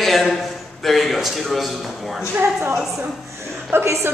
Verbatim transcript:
And there you go, Skid Roses was born. That's awesome. Okay, so